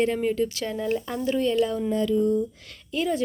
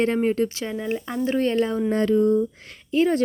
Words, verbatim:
YouTube channel అందరూ ఎలా ఉన్నారు? ఈరోజు